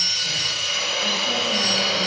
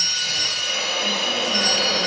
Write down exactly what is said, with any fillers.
(no speech)